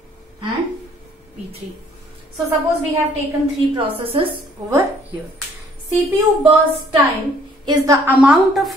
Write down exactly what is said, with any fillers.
and P three. So suppose we have taken three processes over here. C P U burst time is the amount of